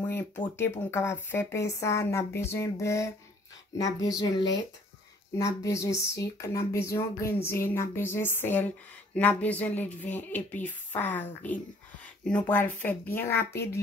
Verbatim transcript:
Moi porter pour capable faire pain ça, n'a besoin beurre, n'a besoin lait, n'a besoin sucre, n'a besoin organiser, n'a besoin sel, n'a besoin lait de vin et puis farine. Nous pourrons le faire bien rapide.